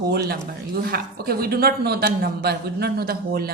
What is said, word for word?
whole number. You have, okay, we do not know the number, we do not know the whole number.